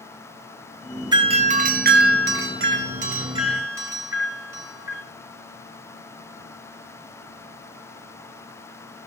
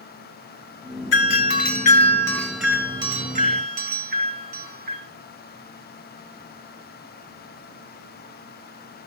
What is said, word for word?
(no speech)